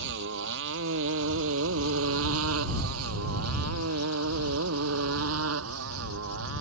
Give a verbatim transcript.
(no speech)